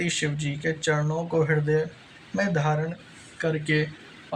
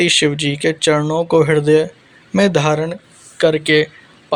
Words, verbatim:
शक्ति शिव जी के चरणों को हृदय में धारण करके